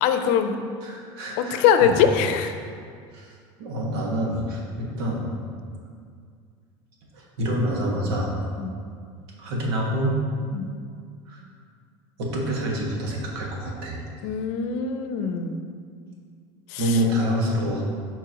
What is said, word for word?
아니 그럼 어떻게 해야 되지? 어, 나는 일단 일어나자마자 음, 확인하고 음. 어떻게 살지부터 생각할 것 같아. 음. 너무 당황스러워.